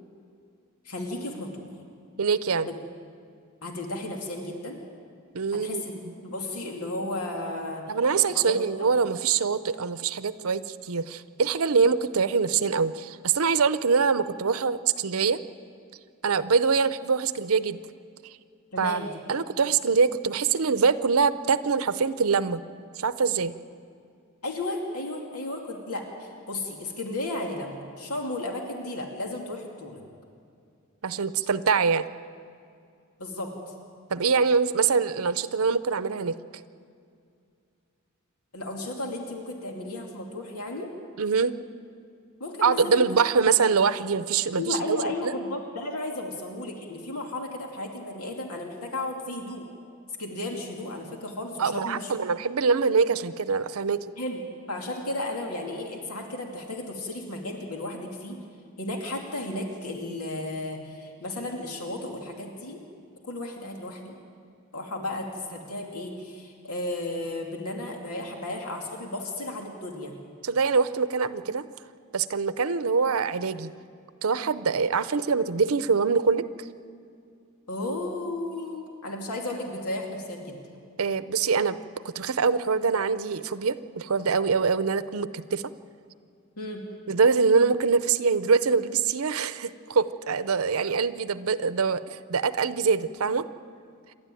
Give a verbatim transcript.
خليكي في منطقي هناك يعني. هترتاحي نفسيا جدا. مم. هتحسي بصي اللي هو طب انا عايز اسالك سؤال، يعني هو لو مفيش شواطئ او مفيش حاجات فوائد كتير، ايه الحاجه اللي هي ممكن تريحني نفسيا قوي؟ اصل انا عايزه اقول لك ان انا لما كنت بروح اسكندريه، انا باي ذا واي انا بحب اروح اسكندريه جدا. تمام. فانا كنت بروح اسكندريه كنت بحس ان الفايب كلها بتكمن حرفيا في اللمه، مش عارفه ازاي. ايوه ايوه ايوه كنت لا بصي اسكندريه علينا شرم والاماكن دي لا لازم تروحي بطولك عشان تستمتعي يعني. بالظبط. طب ايه يعني مثلا الانشطه اللي انا ممكن اعملها هناك؟ الانشطه اللي انت ممكن تعمليها في مطروح يعني اها ممكن اقعد قدام مثلا البحر مثلا لوحدي، مفيش مفيش ايوه دوشه ايوه كده. بالظبط ده انا عايزه اوصله لك ان في مرحله كده في حياه البني ادم انا محتاجه اقعد فيه هدوء. اسكندريه مش هدوء على فكره خالص اه ما انا وشرم مش عارفه، ما انا هدوء. بحب اللمه هناك عشان كده انا فاهماكي. حلو فعشان كده انا يعني ايه انت ساعات كده بتحتاجي تفصلي في مكان تبقي لوحدك فيه. هناك حتى هناك ال- مثلا الشواطئ والحاجات دي كل واحد قاعد لوحده. رايحه بقى تستمتعي بايه؟ آه بان انا بريح بريح اعصابي بفصل عن الدنيا. تصدقي انا روحت مكان قبل كده، بس كان مكان اللي هو علاجي. كنت واحد عارفه انت لما تدفني في الرمل كلك. اوه انا مش عايزه اقول لك بتريح نفسيا جدا. آه، بصي انا كنت بخاف قوي من الحوار ده، انا عندي فوبيا من الحوار ده قوي قوي قوي، ان انا اكون متكتفه امم لدرجه ان انا ممكن نفسي يعني دلوقتي انا بجيب السيره خفت ده- يعني قلبي دب... دب... دقات قلبي زادت، فاهمه؟